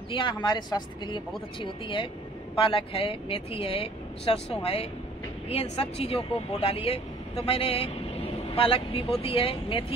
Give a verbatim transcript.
सब्जियाँ हमारे स्वास्थ्य के लिए बहुत अच्छी होती है। पालक है, मेथी है, सरसों है, इन सब चीज़ों को बो डालिए। तो मैंने पालक भी बोती है, मेथी